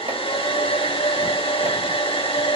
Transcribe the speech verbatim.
(no speech)